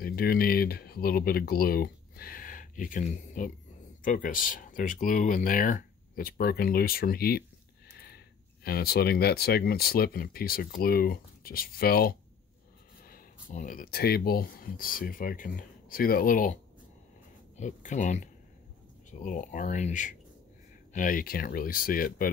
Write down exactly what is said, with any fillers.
They do need a little bit of glue. You can, oh, focus. There's glue in there that's broken loose from heat. And it's letting that segment slip, and a piece of glue just fell onto the table. Let's see if I can see that little, oh, come on. There's a little orange. Uh, you can't really see it, but